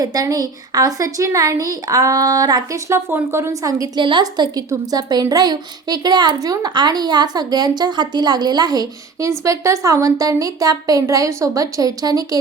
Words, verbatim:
आणि सचिन आणि राकेशला फोन करून सांगितलेलं असतं की तुमचा पेनड्राईव्ह इकडे अर्जुन आणि या सगळ्यांच्या हाती लागलेला आहे. इन्स्पेक्टर सावंतांनी त्या पेनड्राईव्ह सोबत छेडछाड केली